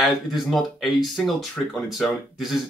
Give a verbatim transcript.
And it is not a single trick on its own. This is